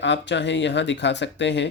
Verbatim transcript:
आप चाहें यहाँ दिखा सकते हैं